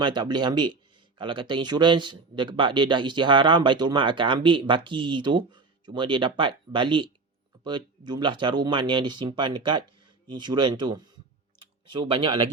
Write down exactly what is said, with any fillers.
tak boleh ambil. Kalau kata insurans, sebab dia dah istiharam, Baitul Mal akan ambil baki tu. Cuma dia dapat balik apa jumlah caruman yang disimpan dekat insurans tu. So banyak lagi